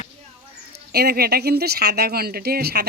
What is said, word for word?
এই দেখো এটা কিন্তু সাদা ঘন্ট, ঠিক আছে? সাদা